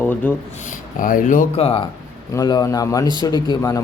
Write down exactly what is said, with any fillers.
అవద్దు. ఈ లోకంలో నా మనుషుడికి మనం